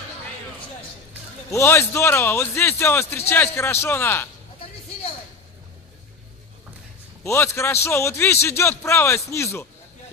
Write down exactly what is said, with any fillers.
Ой, здорово. Вот здесь Тёма встречать хорошо на. Вот хорошо. Вот видишь, идет правая снизу.